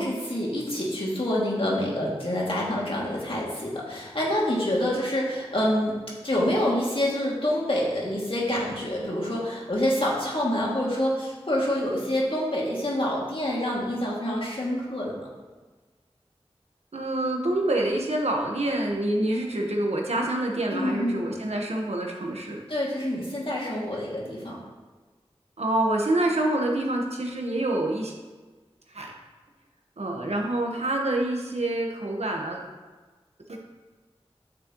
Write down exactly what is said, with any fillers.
菜系一起去做那个每个正在家庭的这样的一个菜系的。哎，那你觉得就是，嗯，这有没有一些就是东北的一些感觉？比如说有些小窍门啊，或者说或者说有一些东北的一些老店，让你印象非常深刻的呢？嗯，东北的一些老店，你你是指这个我家乡的店吗？还是指我嗯，现在生活的城市？对，就是你现在生活的一个地方。哦，我现在生活的地方其实也有一些，呃，然后它的一些口感啊，